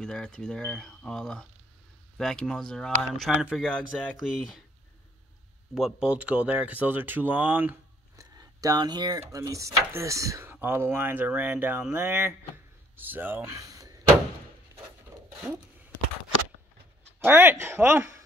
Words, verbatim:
through there, through there. All the vacuum hoses are on. I'm trying to figure out exactly what bolts go there because those are too long. Down here, let me stick this. All the lines are ran down there. So, all right, well,